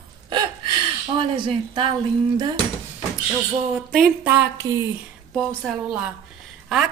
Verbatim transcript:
Olha, gente, tá linda. Eu vou tentar aqui pôr o celular